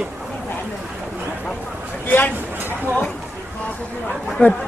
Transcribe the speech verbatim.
เกียน